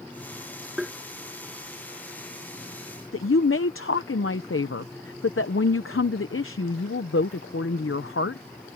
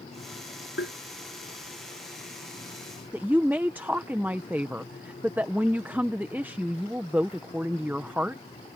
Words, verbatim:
That you may talk in my favor, but that when you come to the issue, you will vote according to your heart